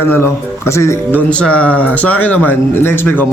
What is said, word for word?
Ano, kasi doon sa sa akin naman, in-expect ko